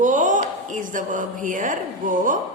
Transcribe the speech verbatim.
Go is the verb here. Go.